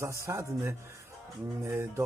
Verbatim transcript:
zasadne do